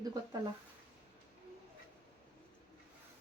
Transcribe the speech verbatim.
ಇದು ಗೊತ್ತಲ್ಲ